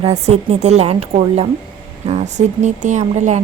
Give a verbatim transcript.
আমরা সিডনিতে ল্যান্ড করলাম। সিডনিতে আমরা ল্যান্ড